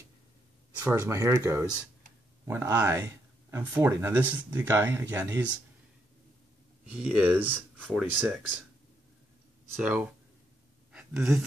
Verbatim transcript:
as far as my hair goes, when I am forty. Now this is the guy, again, he's he is forty-six. So the